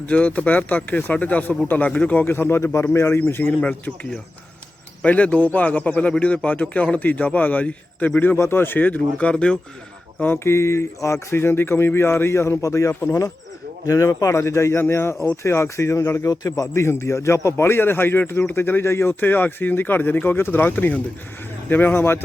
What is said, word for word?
ਅੱਜ ਦੁਪਹਿਰ ਤੱਕ ਸਾਢੇ ਚਾਰ ਸੌ ਬੂਟਾ ਲੱਗ ਜੂ ਕਿਉਂਕਿ ਸਾਨੂੰ ਅੱਜ ਬਰਮੇ ਵਾਲੀ ਮਸ਼ੀਨ ਮਿਲ ਚੁੱਕੀ ਆ। ਪਹਿਲੇ ਦੋ ਭਾਗ ਆਪਾਂ ਪਹਿਲਾਂ ਵੀਡੀਓ 'ਤੇ ਪਾ ਚੁੱਕੇ ਆ, ਹੁਣ ਤੀਜਾ ਭਾਗ ਆ ਜੀ। ਅਤੇ ਵੀਡੀਓ ਨੂੰ ਵੱਧ ਤੋਂ ਵੱਧ ਸ਼ੇਅਰ ਜ਼ਰੂਰ ਕਰ ਦਿਓ ਕਿਉਂਕਿ ਆਕਸੀਜਨ ਦੀ ਕਮੀ ਵੀ ਆ ਰਹੀ ਆ, ਤੁਹਾਨੂੰ ਪਤਾ ਹੀ ਆਪਾਂ ਨੂੰ, ਹੈ ਨਾ। ਜਿਵੇਂ ਜਿਵੇਂ ਪਹਾੜਾਂ 'ਚ ਜਾਈ ਜਾਂਦੇ ਆ ਉੱਥੇ ਆਕਸੀਜਨ ਜੜ ਕੇ ਉੱਥੇ ਵੱਧਦੀ ਹੁੰਦੀ ਆ। ਜੇ ਆਪਾਂ ਬਾਹਲੀ ਜ਼ਿਆਦਾ ਹਾਈ ਐਲਟੀਟਿਊਡ 'ਤੇ ਚਲੇ ਜਾਈਏ ਉੱਥੇ ਆਕਸੀਜਨ ਦੀ ਘੱਟ ਜਾਂਦੀ ਕਿਉਂਕਿ ਉੱਥੇ ਦਰਖਤ ਨਹੀਂ ਹੁੰਦੇ। ਜਿਵੇਂ ਹੁਣ